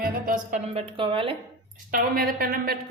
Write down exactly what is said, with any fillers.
మీద దోస పెనం పెట్టుకోవాలి. స్టవ్ మీద పెనం పెట్టుకో